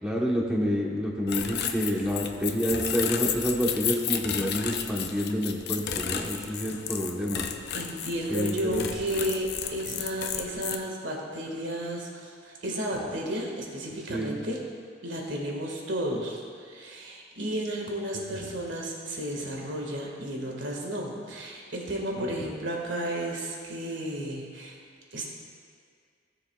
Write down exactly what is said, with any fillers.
Claro, lo que me, lo que me dice es que la bacteria, esta, esas bacterias como que se van a ir expandiendo en el cuerpo, ¿no? Ese es el problema. Entiendo sí, yo que esa, esas bacterias, esa bacteria específicamente sí. la tenemos todos. Y en algunas personas se desarrolla y en otras no. El tema, por ejemplo, acá es que es,